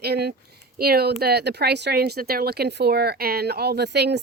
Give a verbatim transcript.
in, you know, the, the price range that they're looking for and all the things